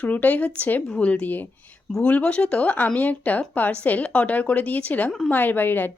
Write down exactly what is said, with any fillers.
শুরুটাই হচ্ছে ভুল দিয়ে। ভুলবশত আমি একটা পার্সেল অর্ডার করে দিয়েছিলাম মায়ের বাড়ির অ্যাড্রেসে।